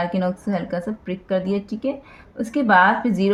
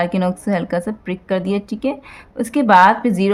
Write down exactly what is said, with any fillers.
कि नोक से हल्का सा प्रिक कर दिया, ठीक है। उसके बाद फिर जीरो